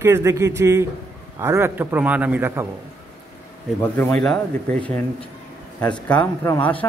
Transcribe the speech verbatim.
Case দেখিয়েছি, আরও একটা প্রমাণ আমি দেখাবো। এই ভদ্রমহিলা, the patient has come from Assam.